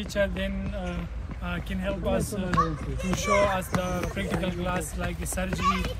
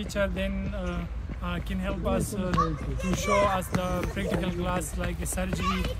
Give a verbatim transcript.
Teacher then uh, uh, can help us uh, to show us the practical class like surgery.